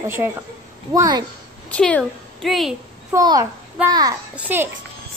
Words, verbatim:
Here I go. One, two, three, four, five, six,